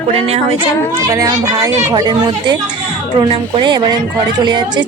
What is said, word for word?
করে নেওয়া হয়েছে। এবারে আমার ভাই ঘরের মধ্যে প্রণাম করে এবারে ঘরে চলে যাচ্ছে।